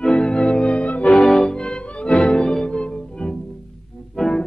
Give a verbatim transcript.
(no speech)